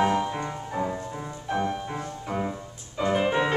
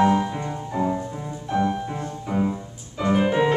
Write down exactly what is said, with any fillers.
(no speech)